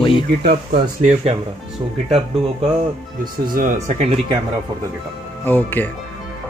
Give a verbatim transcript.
GitHub uh, slave camera. So GitHub Duo ka, this is a secondary camera for the GitHub. Okay.